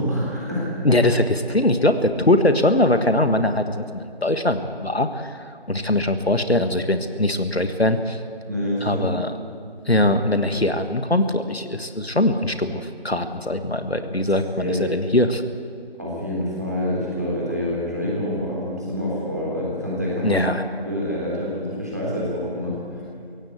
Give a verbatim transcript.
Ja, das ist ja das Ding. Ich glaube, der tourt halt schon, aber keine Ahnung, wann er halt das letzte Mal in Deutschland war. Und ich kann mir schon vorstellen, also ich bin jetzt nicht so ein Drake-Fan, nee, aber ja, wenn er hier ankommt, glaube ich, ist es schon ein Sturm auf Karten, sag ich mal, weil, wie gesagt, wann ist er denn hier? Auf jeden Fall. Ich glaube, der bei Drake auch war im Sommer voll, weil kann, der kann Ja, machen, was er will. Der, der hat so viel Scheiße jetzt auch gemacht.